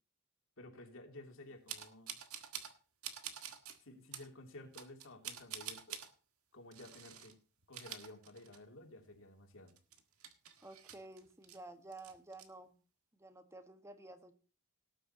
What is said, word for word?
Pero pues ya, ya eso sería como, si, si ya el concierto lo estaba pensando y esto, como ya tener que coger avión para ir a verlo, ya sería demasiado. Ok, sí, ya, ya, ya no, ya no te arriesgarías a